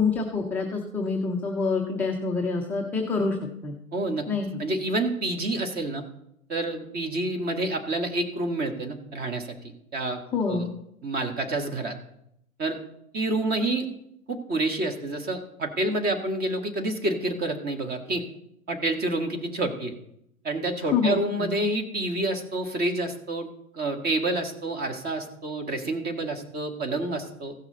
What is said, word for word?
तुमच्या कोपऱ्यातच तुम्ही तुमचं वर्क डेस्क वगैरे असं ते करू शकतात, हो, नाही नक्कीच. का? म्हणजे इव्हन पी-जी असेल ना, तर पी-जीमध्ये आपल्याला एक रूम मिळते ना राहण्यासाठी त्या अ, हो. मालकाच्याच घरात. तर ती रूमही खूप पुरेशी असते. जसं हॉटेलमध्ये आपण गेलो, की कधीच किरकिर करत नाही बघा, की हॉटेलची रूम किती छोटी आहे. आणि त्या हो, छोट्या हो. खरंच. रूममध्येही टीव्ही असतो, फ्रिज असतो, अ, टेबल असतो, आरसा असतो, ड्रेसिंग टेबल असतं, पलंग असतो.